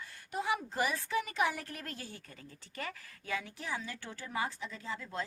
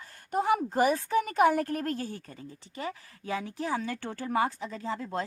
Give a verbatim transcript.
तो हम गर्ल्स का निकालने के लिए भी यही करेंगे, ठीक है। यानी कि हमने टोटल मार्क्स, अगर यहाँ पे बॉयज